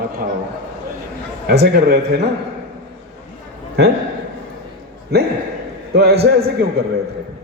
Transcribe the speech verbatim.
था ऐसे कर रहे थे ना, हैं? नहीं तो ऐसे ऐसे क्यों कर रहे थे?